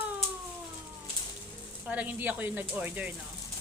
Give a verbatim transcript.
Parang hindi ako yung nag-order, no?